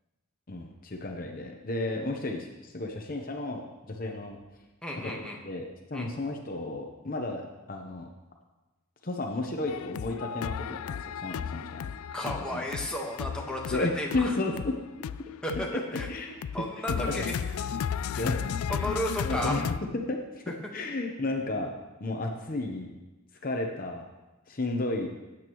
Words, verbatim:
うん、中間ぐらいで。で、もう一人、すごい初心者の女性のうんうん方がいて、多うん。うん。分その人、まだ、あの、登山面白いと思いたての時なんですよ、その、その人が。かわいそうなところ連れていく。そうそう。そんなだから、時に、いや、そのルートか。なんか、もう暑い、疲れた、しんどい